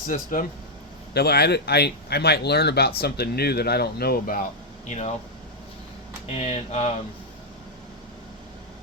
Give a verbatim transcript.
system that I, I, I might learn about something new that I don't know about, you know. And um,